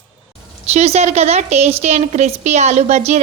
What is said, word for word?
చూసారు కదా tasty and crispy aloo bajji